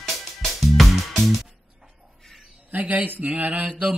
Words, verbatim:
Hi guys, ngayong araw ito